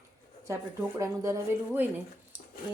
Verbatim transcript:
જે આપણે ઢોકળાનું દળાવેલું હોય ને